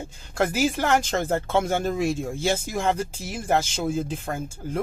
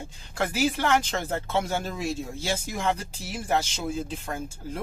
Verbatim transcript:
Because these launchers that comes on the radio, yes, you have the teams that show you different looks.